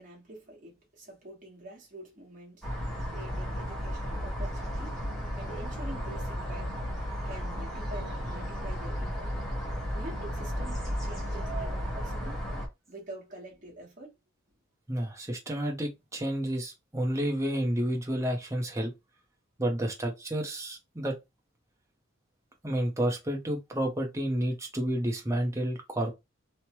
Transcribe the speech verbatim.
and amplify it, supporting grassroots movements, creating educational opportunity, and ensuring policing crime can multiply, multiply their impact. Do you think systematic changes are possible without collective effort? Yeah, systematic change is only way individual actions help, but the structures that I mean perspective property needs to be dismantled. Corp